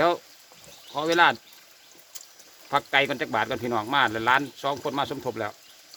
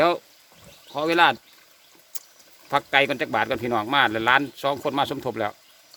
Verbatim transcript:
แล้วขอเวลาพักไก่ก่อนจักบาทกันพี่น้องมาแล้วร้านสองคนมาสมทบแล้ว